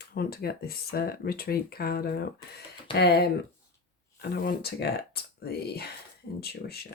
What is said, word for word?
I want to get this uh, retreat card out. Um, and I want to get the intuition.